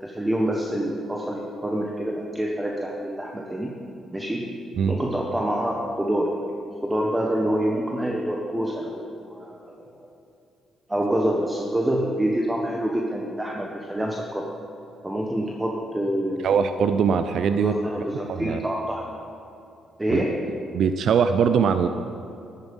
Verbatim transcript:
عشان اليوم بس البصل يتكرمل كده، بعد كده هرجع اللحمة تاني. ماشي. ممكن امم تقطع معاها خضار. الخضار بقى ده اللي هو إيه، ممكن أي خضار، كوسة أو أو جزر، بس الجزر بيدي طعم حلو جدا للحمة، بيخليها مسكرة. فممكن تحط شوح برضو مع الحاجات دي وانت جزر بتعمل، بيزنطين ولا طعم تحفة. ولا إيه؟ بيتشوح برضو مع